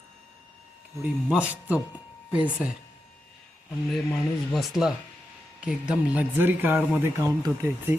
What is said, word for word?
थोडी मस्त पेस आहे. म्हणजे माणूस बसला की एकदम लक्झरी कारमध्ये काउंट होते ती.